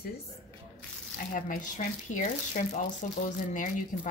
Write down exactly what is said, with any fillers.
I have my shrimp here. Shrimp also goes in there. You can buy